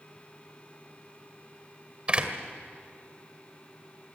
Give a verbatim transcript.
(no speech)